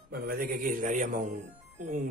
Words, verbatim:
Me parece que aquí daríamos un, un